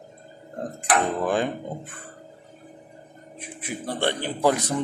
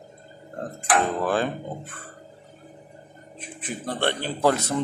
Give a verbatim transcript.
Открываем. Оп. Чуть-чуть над одним пальцем